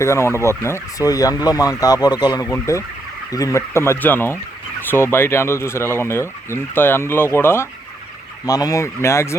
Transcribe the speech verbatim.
గట్టిగానే ఉండబోతున్నాయి. సో ఈ ఎండలో మనం కాపాడుకోవాలనుకుంటే ఇది మిట్ట మధ్యాహ్నం. సో బయట ఎండలు చూసారు ఎలా ఉన్నాయో. ఇంత ఎండలో కూడా మనము మ్యాక్సిమం